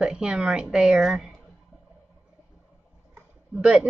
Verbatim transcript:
put him right there. But